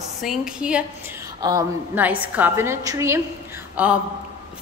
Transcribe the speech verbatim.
sink here, um, nice cabinetry, uh,